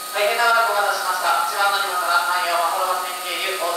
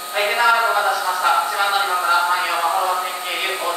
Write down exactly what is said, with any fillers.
はい、変ながらご案内しました。一番乗り場から万葉まほろば線経由